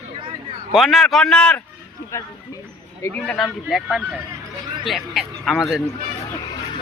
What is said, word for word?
Corner corner. এই টিমটার নাম কি? Black panther. আমাদের